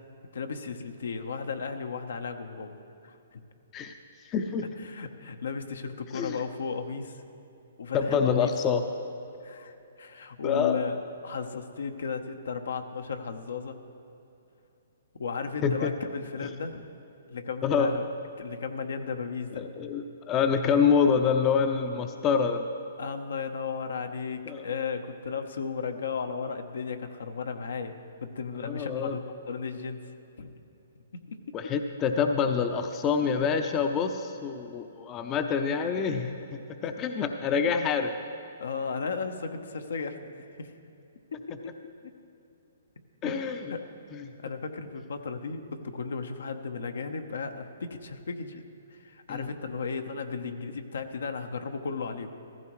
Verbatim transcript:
انت لابس سلسلتين، واحده الاهلي وواحده عليها جمهور. لابس تيشيرت كوره بقى وفوق قميص وفاتح تبا القميص، للأقصى. ده وحظاظتين كده، ستة أربعة اتناشر حظاظة. وعارف انت بقى الكاب الفلات ده اللي كان اللي كان مليان دبابيس ده. آه، اللي كان موضة ده اللي هو المسطرة ده. الله ينور عليك. آه كنت لابسه ومرجعه على ورق، الدنيا كانت خربانه معايا، كنت مش حاطط اه بنطلون الجينز. وحتة تبا للأخصام يا باشا، بص و- وعامة يعني. أنا جاي حارب. اه انا لسه كنت سرسجة. انا فاكر في الفتره دي كنت كل ما اشوف حد من الاجانب بقى بيكتشر بيكتشر، عارف انت اللي هو ايه، طالع بالانجليزي بتاعتي ده، انا هجربه كله عليهم.